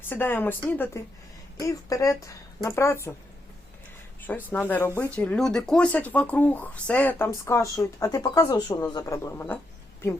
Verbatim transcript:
Сідаємо снідати і вперед на працю. Щось треба робити. Люди косять вокруг, все там скашують. А ти показував, що у нас за проблема, да? Пімп.